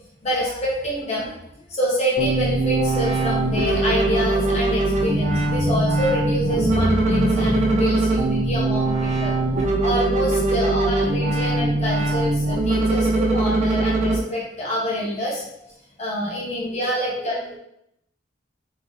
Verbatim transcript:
By respecting them, society benefits uh, from their ideas and experience. This also reduces conflicts and builds unity among people. Almost uh, all religion and cultures uh, teach us to honor and respect our elders. Uh, in India, like uh,